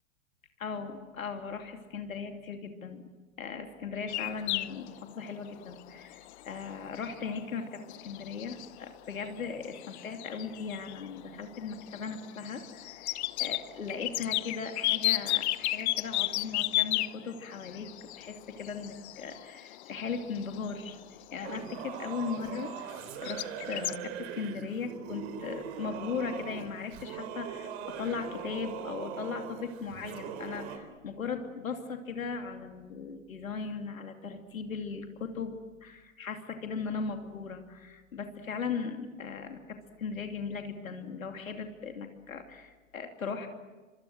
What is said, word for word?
اه اه بروح اسكندرية كتير جدا. آه، اسكندرية فعلا محافظة حلوة جدا. آه، رحت هناك مكتبة اسكندرية. آه، بجد استمتعت قوي فيها. أنا دخلت المكتبة نفسها، آه، لقيتها كده حاجة حاجة كده عظيمة، كم كتب حواليك، بتحس كده إنك آه، في حالة انبهار. يعني أنا أفتكر أول مرة رحت مكتبة اسكندرية كنت مبهورة كده، يعني معرفتش حتى أطلع كتاب أو أطلع توبيك معين. أنا مجرد بصة كده على الديزاين، على ترتيب الكتب، حاسة كده إن أنا مبهورة. بس فعلا آه، مكتبة اسكندرية جميلة جدا لو حابب إنك آه، تروح.